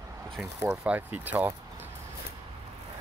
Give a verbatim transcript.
between four or five feet tall.